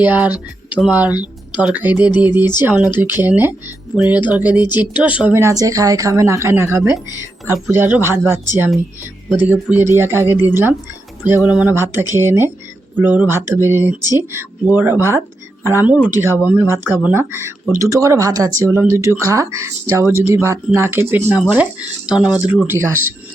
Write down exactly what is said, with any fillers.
আর তোমার তরকারি দিয়ে দিয়ে দিয়েছি, আমরা তুই খেয়ে নে। পনিরের তরকারি দিয়ে চিট্টো সবিন আছে, খায় খাবে না খায় না খাবে। আর পূজারও ভাত বাচ্ছি আমি, ওদিকে পূজা রিয়াকে আগে দিয়ে দিলাম। পূজাগুলো মনে ভাতটা খেয়ে নে, ওগুলো ওরও ভাতটা বেরিয়ে নিচ্ছি। ওর ভাত আর আমিও রুটি খাবো, আমি ভাত খাবো না। ওর দুটো করে ভাত আছে, বললাম দুটো খা, যাবো যদি ভাত না খেয়ে পেট না ভরে তখন আবার দুটো রুটি খাস।